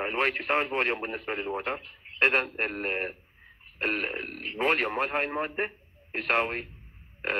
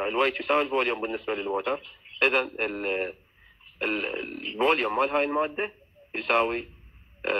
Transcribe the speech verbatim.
الويت يساوي الفوليوم بالنسبه للووتر، اذا الفوليوم مال هاي الماده يساوي